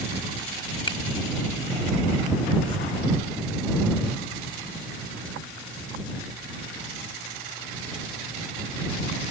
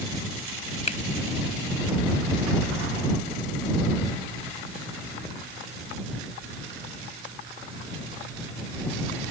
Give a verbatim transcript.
(no speech)